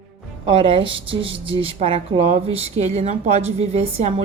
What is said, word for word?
Orestes diz para Clovis que ele não pode viver sem a mulher